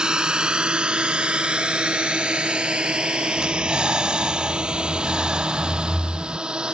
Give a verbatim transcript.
(no speech)